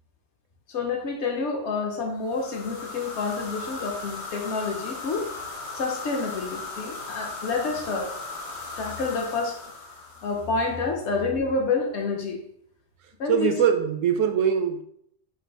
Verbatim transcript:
So let me tell you uh, some more significant contributions of technology to sustainability. Uh, let us uh, tackle the first uh, point as uh, renewable energy. When So we before before going